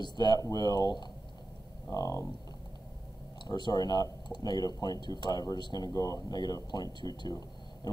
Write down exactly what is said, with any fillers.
that will, um, or sorry, not negative zero point two five, we're just going to go negative zero point two two.